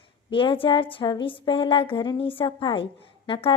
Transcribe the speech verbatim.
બે હજાર છવ્વીસ પહેલાં ઘરની સફાઈ. નકારાત્મક